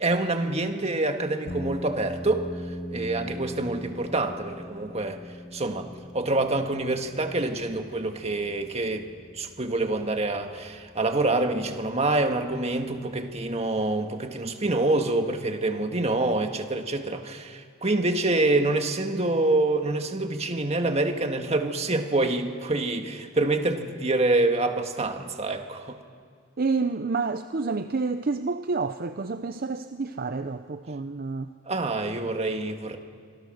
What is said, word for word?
È un ambiente accademico molto aperto e anche questo è molto importante perché comunque, insomma, ho trovato anche università che leggendo quello che, che- su cui volevo andare a, a lavorare mi dicevano ma è un argomento un pochettino, un pochettino spinoso, preferiremmo di no, eccetera, eccetera. Qui invece, non essendo, non essendo vicini né l'America né la Russia, puoi, puoi permetterti di dire abbastanza, ecco. E, ma scusami, che, che sbocchi offre? Cosa penseresti di fare dopo con... Ah, io vorrei, vorrei